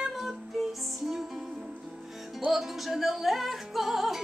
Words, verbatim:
Пісню, бо дуже нелегко